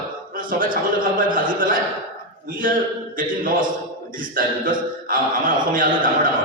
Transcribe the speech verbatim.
সবাই খাবলৈ ভাল পায় ভাজি পেলাই উই আৰ গেটিং লষ্ট দিছ টাইম বিকজ আমাৰ অসমীয়া আলু ডাঙৰ ডাঙৰ